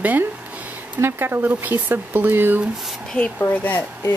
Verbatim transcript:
bin. And I've got a little piece of blue paper that is